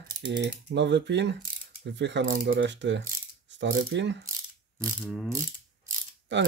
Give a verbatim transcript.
i nowy pin, wypycha nam do reszty stary pin. Mhm.